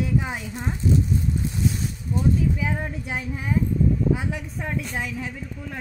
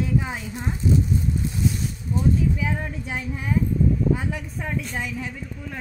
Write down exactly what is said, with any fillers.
का यहाँ बहुत ही प्यारा डिजाइन है, अलग सा डिजाइन है बिल्कुल।